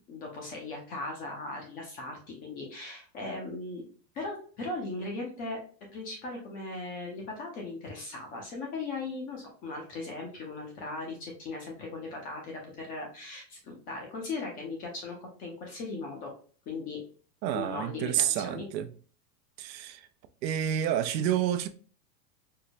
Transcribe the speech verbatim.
dopo sei a casa a rilassarti, quindi ehm, però però l'ingrediente principale come le patate mi interessava. Se magari hai, non so, un altro esempio, un'altra ricettina sempre con le patate da poter sfruttare. Considera che mi piacciono cotte in qualsiasi modo, quindi non Ah, ho limitazioni. interessante. E allora, ci devo, ci